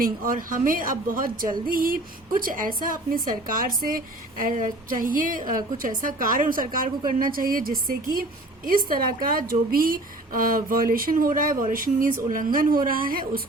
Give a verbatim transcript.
और हमें अब बहुत जल्दी ही कुछ ऐसा अपनी सरकार से चाहिए, कुछ ऐसा कार्य सरकार को करना चाहिए जिससे कि इस तरह का जो भी वॉयलेशन हो रहा है, वॉयलेशन मीन्स उल्लंघन हो रहा है, उसको